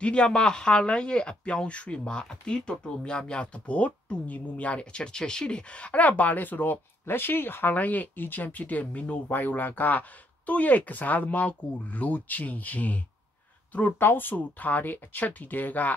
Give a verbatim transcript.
Dinyama Halaye, a Pion Shwima, a Tito Miamia, the boat, Tuni Mumia, a church shitty. And a ballet, let's see Halaye, Egypt, Mino Violaga, Toye Kazalmaku, Luchin. Through Tausu Tade, a chatty dega.